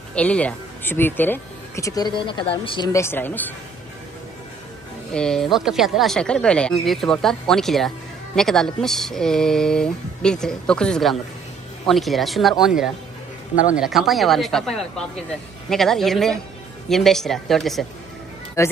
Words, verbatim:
elli lira şu büyükleri. Küçükleri de ne kadarmış? yirmi beş liraymış. Ee, vodka fiyatları aşağı yukarı böyle yani. Büyük tuborglar on iki lira. Ne kadarlıkmış? Ee, bir litre, dokuz yüz gramlık. on iki lira. Şunlar on lira. Bunlar on lira. Kampanya varmış bak. Kampanya var. Ne kadar? yirmi, yirmi beş lira. Dörtlüsü.